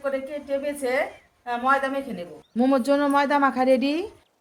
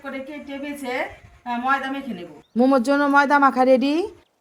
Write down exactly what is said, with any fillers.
করে কেটে বেছে ময়দা মেখে নেব। মোমোর জন্য ময়দা মাখা রেডি।